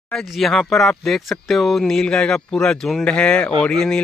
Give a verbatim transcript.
यहाँ पर आप देख सकते हो नील गाय का पूरा झुंड है और ये नील